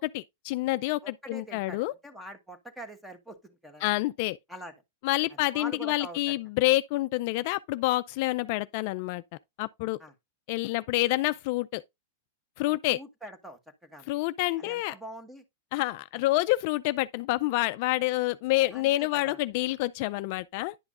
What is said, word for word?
ఒక్కటి చిన్నది ఒకటి ఒక్కటే తింటాడు. తింటాడు. అంటే వాడి పొట్టకి అది సరిపోతుంది కదా మరి. అంతే. అలాగా. మళ్ళీ అది పాలు పదింటికి కూడా వాళ్ళకి తాగుతాడు కదా! బ్రేక్ ఉంటుంది గదా! అప్పుడు బాక్స్‌లో ఏమన్నా పెడతాననమాట. అప్పుడు ఆ! ఎళ్ళినప్పుడు ఏదన్నా ఫ్రూట్, ఫ్రూటే. ఫ్రూట్ పెడతావు చక్కగాను. ఫ్రూట్ అంటే అదెంత బావుంది. అహా! రోజు ఫ్రూటే పెట్టను పాపం వా వాడు మే నేను అంతే కదా! వాడు ఒక డీల్‌కొచ్చామనమాట.